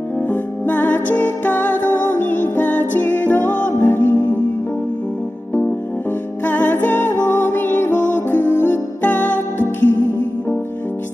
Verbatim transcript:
街角に立ち止まり風を見送った時